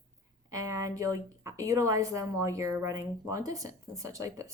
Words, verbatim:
and you'll utilize them while you're running long distance and such like this.